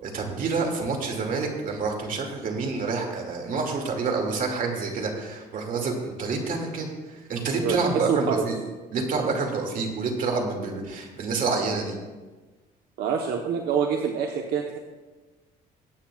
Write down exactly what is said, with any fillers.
تبديله في ماتش الزمالك لما رحت مش فاكر كان مين رايح، آه، امام عاشور تقريبا او وسام حاجه زي كده، ورحت نازل. انت ليه بتعمل كده؟ انت ليه بتلعب بحسه باكرم توفيق؟ حظ. ليه بتلعب باكرم توفيق وليه بتلعب ب- ب- بالناس العيانه دي؟ ما اعرفش، انا بقول لك هو جه في الاخر كده